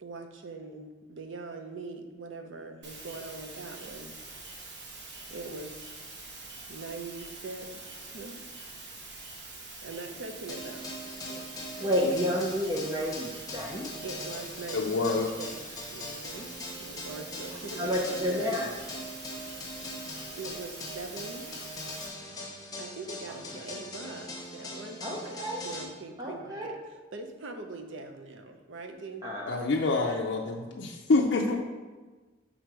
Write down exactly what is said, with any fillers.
watching Beyond Meat, whatever was going on with that one. It was ninety cents. I'm not touching it now. Wait, Beyond Meat is ninety cents? It was ninety cents. It was. How much is it now? It was seven. I think it got to eight bucks. Okay. Okay. But it's probably down now, right, Dean? Uh, you know I ain't looking.